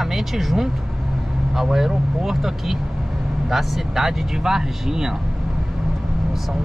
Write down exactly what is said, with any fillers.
junto ao aeroporto aqui da cidade de Varginha, ó. São